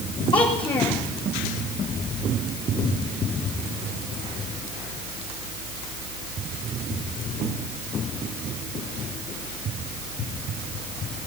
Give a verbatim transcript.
Enter.